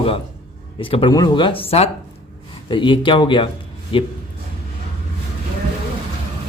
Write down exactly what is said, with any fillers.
होगा, इसका वर्गमूल होगा सात। तो ये क्या हो गया, ये